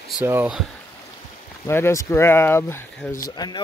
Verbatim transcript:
So let us grab, because I know